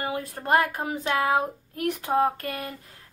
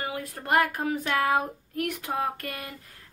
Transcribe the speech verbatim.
Aleister Black comes out, he's talking,